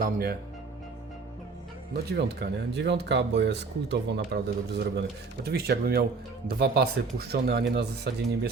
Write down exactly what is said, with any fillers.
dla mnie no dziewiątka, nie? Dziewiątka, bo jest kultowo naprawdę dobrze zrobiony. Oczywiście jakbym miał dwa pasy puszczone, a nie na zasadzie niebieskiej,